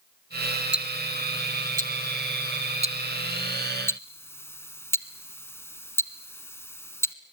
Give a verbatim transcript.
(no speech)